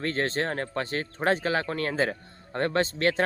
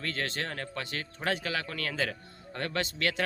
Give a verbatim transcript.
આવી જશે અને પછી થોડા જ કલાકોની અંદર હવે બસ બે ત્રણ